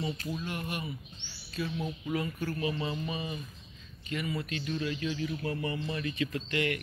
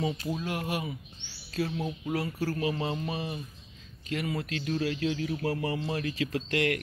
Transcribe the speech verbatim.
Mau pulang, Kian mau pulang ke rumah mama. Kian mau tidur aja di rumah mama di Cipete.